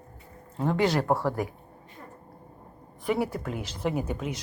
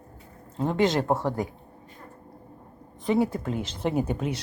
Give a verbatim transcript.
Ну біжи, походи. Сьогодні тепліше, сьогодні тепліше.